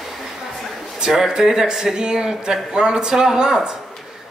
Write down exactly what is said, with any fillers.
Co, jak tady tak sedím, tak mám docela hlad.